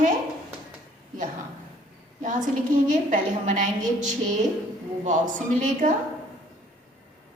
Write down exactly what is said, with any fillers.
है यहाँ, यहाँ से लिखेंगे। पहले हम बनाएंगे छः, वो वाव से मिलेगा,